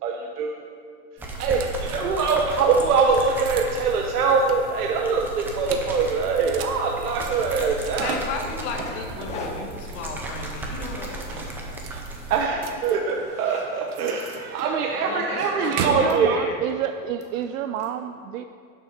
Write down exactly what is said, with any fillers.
Oh, you do? Hey, you know who I was, who I was looking at? Taylor Townsend? Hey, that little thick motherfucker. Hey, I'll knock her ass down. Hey, why do you like to eat women with small brains? I mean, every, every, is, is, is your mom,